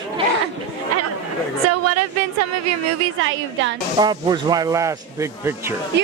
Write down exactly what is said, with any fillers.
So what have been some of your movies that you've done? Up was my last big picture. You